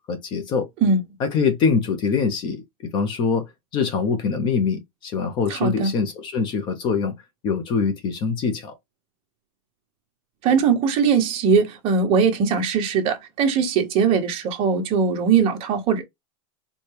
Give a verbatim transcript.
和节奏，嗯，还可以定主题练习，比方说日常物品的秘密，写完后梳好的。理线索顺序和作用，有助于提升技巧。反转故事练习，嗯，我也挺想试试的，但是写结尾的时候就容易老套或者